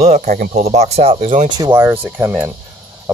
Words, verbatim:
Look, I can pull the box out. There's only two wires that come in.